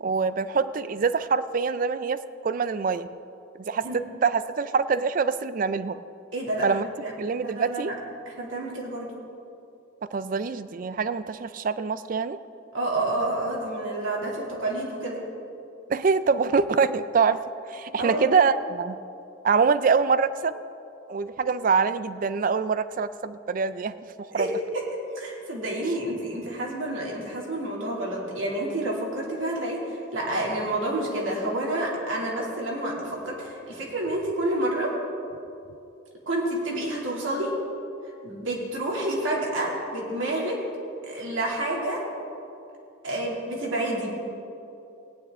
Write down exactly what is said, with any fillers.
وبنحط الازازه حرفيا زي ما هي في كولمن الميه. دي حسيت حسيت الحركه دي احنا بس اللي بنعملهم. ايه ده؟ فلما لا انت لا بتتكلمي احنا دلوقتي، بتعملها، احنا بنعمل كده برضو. ما تهزريش، دي حاجه منتشره في الشعب المصري يعني. اه اه اه اه، دي من العادات والتقاليد وكده. طب والله تحفه. احنا اه كده. عموما دي اول مره اكسب، ودي حاجه مزعلاني جدا ان انا اول مره اكسب اكسب بالطريقه دي يعني محرجه. صدقيني، انت انت حاسبه انت حاسبه الموضوع غلط. يعني انت لو فكرتي فيها هتلاقي لا، ان الموضوع مش كده. هو انا انا بس لما فكرت الفكره ان انت كل مره كنت بتبقي هتوصلي، بتروحي فجأة بدماغك لحاجة آه، بتبعدي.